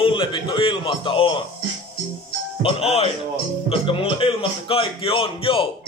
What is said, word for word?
Mulle vittu ilmasta on. On aina. Koska mulle ilmasta kaikki on, joo.